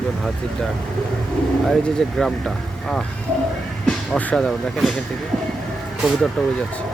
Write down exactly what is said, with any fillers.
হাতিটা আর এই যে যে গ্রামটা আহ অসাধারণ, দেখেন এখান থেকে কবুতরটা উড়ে যাচ্ছে।